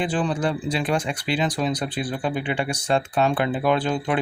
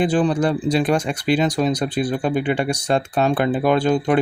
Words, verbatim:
जो मतलब जिनके पास एक्सपीरियंस हो इन सब चीज़ों का, बिग डेटा के साथ काम करने का, और जो थोड़ी